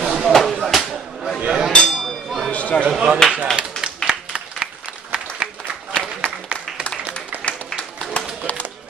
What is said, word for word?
Yeah. Start with brother side.